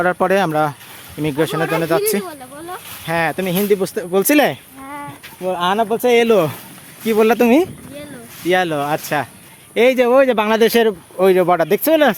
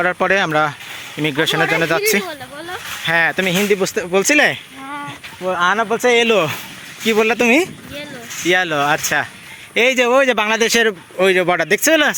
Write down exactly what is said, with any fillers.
করার পরে আমরা ইমিগ্রেশনের জন্য যাচ্ছি। হ্যাঁ তুমি হিন্দি বুঝতে বলছিলে? আনা বলছে এলো, কি বললা তুমি? ইয়েলো। আচ্ছা এই যে ওই যে বাংলাদেশের ওই যে বর্ডার দেখছো